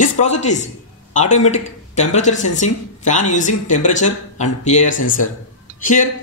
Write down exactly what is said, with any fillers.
This project is automatic temperature sensing fan using temperature and P I R sensor. Here